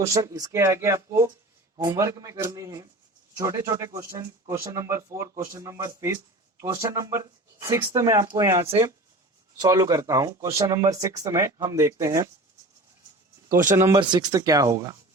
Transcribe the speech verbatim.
Question इसके आगे आपको होमवर्क में करने हैं छोटे छोटे question. Question number four, question number fifth, question number sixth में आपको यहाँ से सॉल्व करता हूँ। क्वेश्चन नंबर सिक्स्थ में हम देखते हैं क्वेश्चन नंबर सिक्स्थ क्या होगा।